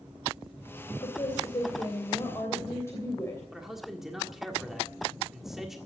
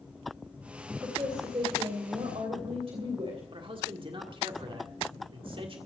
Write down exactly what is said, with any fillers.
A face-to-face reunion aurait pu être plus ouvert. Her husband did not care for that and said she